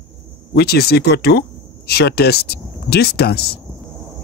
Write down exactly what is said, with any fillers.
which is equal to shortest distance.